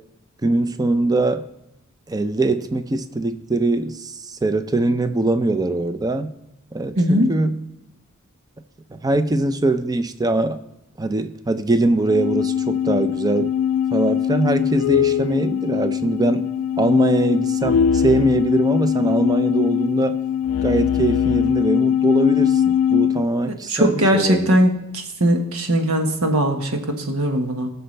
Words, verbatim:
günün sonunda elde etmek istedikleri serotonini bulamıyorlar orada. E, Hı hı. Çünkü herkesin söylediği işte "Aa, hadi hadi gelin buraya, burası çok daha güzel" falan filan. Herkes de işlemeyebilir abi. Şimdi ben Almanya'ya gitsem sevmeyebilirim ama sen Almanya'da olduğunda gayet keyfin yerinde ve mutlu olabilirsin. Bu tamamen kişisel Çok bir şey bence. gerçekten kişinin, kişinin kendisine bağlı bir şey, katılıyorum buna.